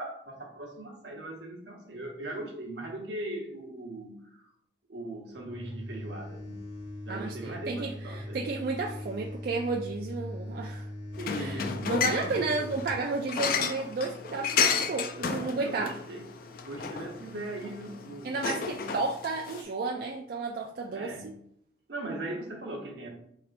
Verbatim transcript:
Nossa próxima saída vai ser nesse negócio aí. Eu, eu já gostei, mais do que o, o, o sanduíche de feijoada. Já ah, gostei mais tem, que, tem que ir muita fome, porque rodízio... Não vale a pena eu pagar rodízio e comer dois pedaços de porco, não aguentar. Gostei dessa ideia aí. Ainda mais que torta enjoa, né? Então a torta doce... É. Não, mas aí você falou que tem